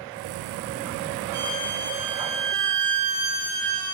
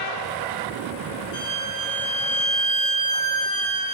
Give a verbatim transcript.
(no speech)